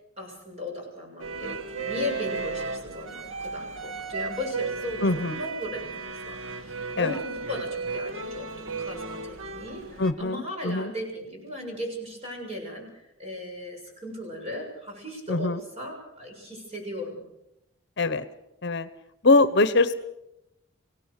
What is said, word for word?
aslında odaklanmam gerektiği. Niye beni başarısız olmam bu kadar korkutuyor? Yani başarısız Hı olursam hı. ne olur en azından? Evet. Bu bana çok yardımcı oldu bu kazma tekniği. Hı hı. Ama Hı hala hı. dediğim gibi hani geçmişten gelen eee, sıkıntıları hafif de Hı hı. olsa hissediyorum. Evet, evet. Bu başarıs